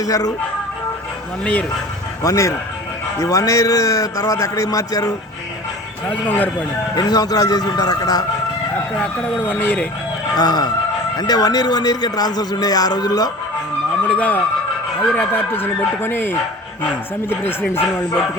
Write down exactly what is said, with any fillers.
చేశారు? One year one year ఈ one year తర్వాత ఎక్కడికి మార్చారు? రాజమంగారపల్లి. ఎన్ని సంవత్సరాలు చేసి ఉంటారు అక్కడ? అక్కడ అక్కడ కూడా వన్ ఇయరే. అంటే వన్ ఇయర్ వన్ ఇయర్కి ట్రాన్స్ఫర్స్ ఉండేవి ఆ రోజుల్లో? మామూలుగా హైవే అథారిటీస్ని పట్టుకొని సమితి ప్రెసిడెంట్స్ని వాళ్ళని పట్టుకొని